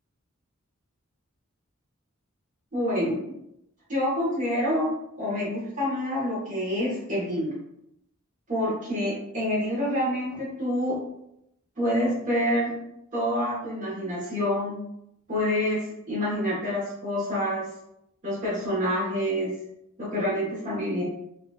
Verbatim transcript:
Bueno, yo considero o me gusta más lo que es el libro, porque en el libro realmente tú puedes ver toda tu imaginación, puedes imaginarte las cosas, los personajes, lo que realmente están viviendo.